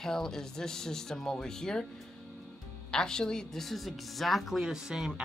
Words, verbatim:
hell is this system over here? Actually, this is exactly the same